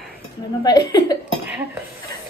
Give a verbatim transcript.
Nó vậy.